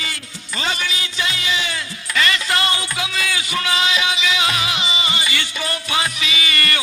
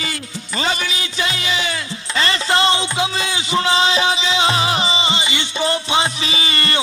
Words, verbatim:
लगनी चाहिए, ऐसा हुक्म सुनाया गया, इसको फांसी